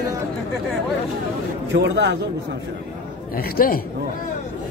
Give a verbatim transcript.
Ki orada hazır mısın? Ekte?